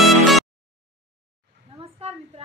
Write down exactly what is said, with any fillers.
नमस्कार मित्रांनो.